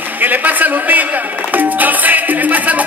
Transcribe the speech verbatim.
¿Qué le pasa a Lupita? No sé. ¿Qué le pasa a Lupita?